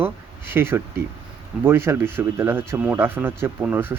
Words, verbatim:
ছেষট্টি। বরিশাল বিশ্ববিদ্যালয় হচ্ছে মোট আসন হচ্ছে পনেরোশো